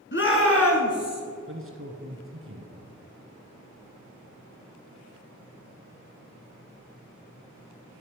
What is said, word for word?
Lance! But it's go home thinking.